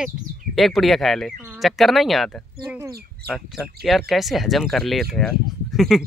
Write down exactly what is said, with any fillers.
एक पुड़िया खा ले। चक्कर नहीं आता? अच्छा यार कैसे हजम कर ले तो यार।